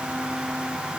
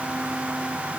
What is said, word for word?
(no speech)